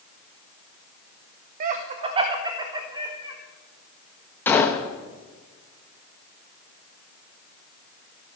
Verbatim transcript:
(no speech)